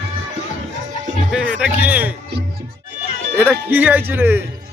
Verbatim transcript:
এটা কি এটা কি হয়েছে রে?